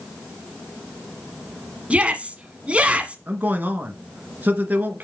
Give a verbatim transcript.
Yes! Yes! I'm going on so that they won't